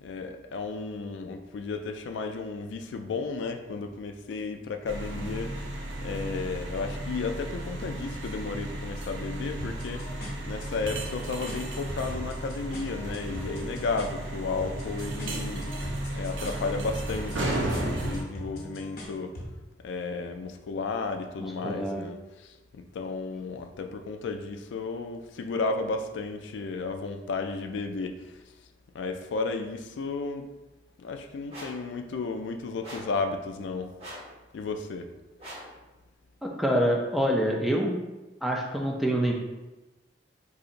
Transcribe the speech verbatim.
É, é um, eu podia até chamar de um vício bom, né? Quando eu comecei a ir pra academia, é, eu acho que até por conta disso que eu demorei pra começar a beber, porque nessa época eu tava bem focado na academia, né? E é inegável que o álcool ele, é, atrapalha bastante o desenvolvimento é, muscular e tudo muscular. mais, né? Então, até por conta disso, eu segurava bastante a vontade de beber. Mas fora isso, acho que não tenho muito, muitos outros hábitos, não. E você? Ah, cara, olha, eu acho que eu não tenho nem